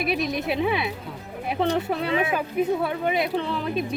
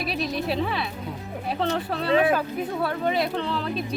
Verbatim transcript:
থেকে রিলেশন। হ্যাঁ, এখন ওর সঙ্গে আমার সব কিছু হওয়ার পরে এখন ও আমাকে